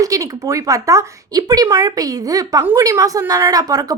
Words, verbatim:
பால்கனிக்கு போய் பார்த்தா இப்படி மழை பெய்யுது, பங்குனி மாதம் தானடா பிறக்க